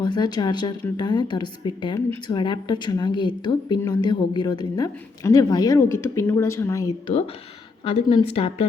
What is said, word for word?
ಹೊಸ ಚಾರ್ಜರ್ನ ತರಿಸ್ಬಿಟ್ಟೆ. So adapter ಚೆನ್ನಾಗೇ ಇತ್ತು, ಪಿನ್ ಒಂದೇ ಹೋಗಿರೋದ್ರಿಂದ, ಅಂದರೆ ವಯರ್ ಹೋಗಿತ್ತು, ಪಿನ್ಗಳು ಚೆನ್ನಾಗಿತ್ತು. ಅದಕ್ಕೆ ನಾನು ಸ್ಟ್ಯಾಪ್ಲರ್